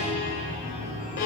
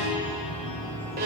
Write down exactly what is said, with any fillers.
(no speech)